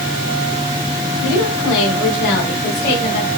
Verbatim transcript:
You don't claim originality for the statement that